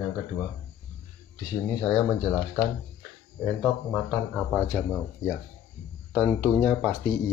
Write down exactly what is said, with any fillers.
Yang kedua, di sini saya menjelaskan entok makan apa aja mau. Ya, tentunya pasti iya.